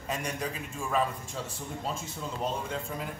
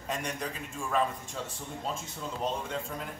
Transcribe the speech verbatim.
and then they're going to do a round with each other. So Luke, why don't you sit on the wall over there for a minute?